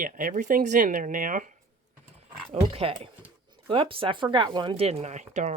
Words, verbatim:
Yeah, everything's in there now. Okay. Whoops, I forgot one, didn't I? Darn.